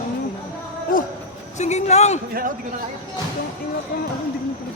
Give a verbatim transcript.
Oh, singging lang! Hindi ko na kaya. Hindi ko na kaya.